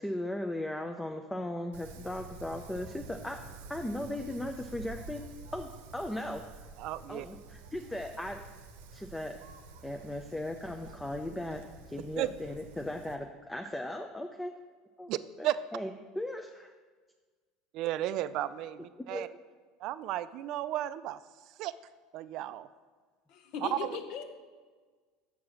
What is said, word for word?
too earlier. I was on the phone at the doctor's office. She said, I, I know they did not just reject me. Oh, oh no. Oh, yeah. Oh. She said, I, she said, Aunt Miss Sarah, come call you back. Keep me updated. Because I got to, I said, oh, okay. Oh, hey. Yeah, they had about made me mad. I'm like, you know what? I'm about sick of y'all. All